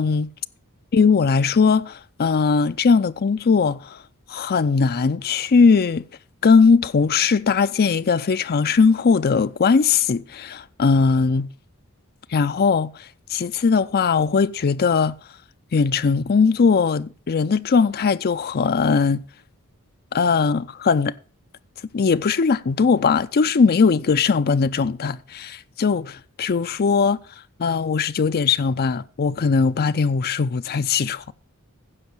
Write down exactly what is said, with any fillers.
对于我来说，嗯，这样的工作很难去跟同事搭建一个非常深厚的关系。嗯，然后其次的话，我会觉得远程工作人的状态就很，呃，很难，也不是懒惰吧，就是没有一个上班的状态。就比如说，呃，我是九点上班，我可能八点五十五才起床。